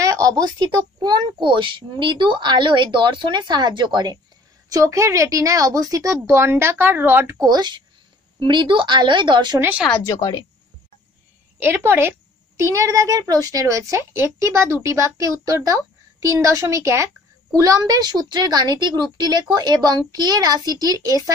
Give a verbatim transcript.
অবস্থিত কোন কোষ মৃদু আলোয় দর্শনে সাহায্য করে? চোখের রেটিনায় অবস্থিত দণ্ডাকার রড কোষ মৃদু আলোয় দর্শনে সাহায্য করে। এরপরে তিনের দাগের প্রশ্নে রয়েছে একটি বা দুটি বাক্যে উত্তর দাও। তিন দশমিক এক কুলম্বের সূত্রের গাণিতিক রূপটি লেখো এবং কে রাশিটির এসআই